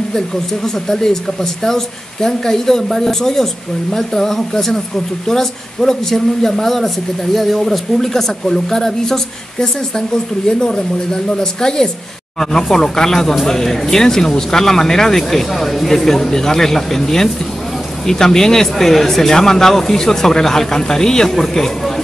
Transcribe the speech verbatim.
del Consejo Estatal de Discapacitados que han caído en varios hoyos por el mal trabajo que hacen las constructoras, por lo que hicieron un llamado a la Secretaría de Obras Públicas a colocar avisos que se están construyendo o remodelando las calles. No colocarlas donde quieren, sino buscar la manera de que de, que, de darles la pendiente. Y también este, se le ha mandado oficios sobre las alcantarillas, porque